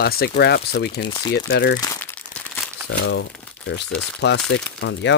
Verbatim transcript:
plastic wrap so we can see it better. So there's this plastic on the